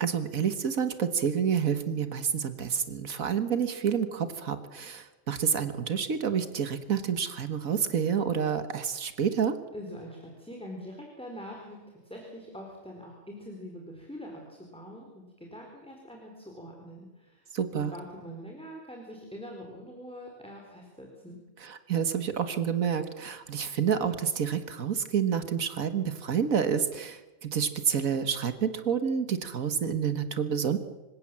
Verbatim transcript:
Also um ehrlich zu sein, Spaziergänge helfen mir meistens am besten. Vor allem, wenn ich viel im Kopf habe. Macht es einen Unterschied, ob ich direkt nach dem Schreiben rausgehe oder erst später? So ein Spaziergang direkt danach hilft tatsächlich oft dann auch intensive Gefühle abzubauen und die Gedanken erst einmal zu ordnen. Und Super. wartet man länger, kann sich innere Unruhe eher festsetzen. Ja, das habe ich auch schon gemerkt. Und ich finde auch, dass direkt rausgehen nach dem Schreiben befreiender ist. Gibt es spezielle Schreibmethoden, die draußen in der Natur besonders